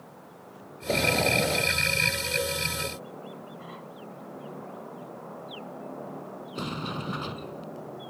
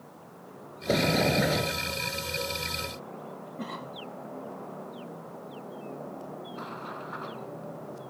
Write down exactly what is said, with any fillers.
(no speech)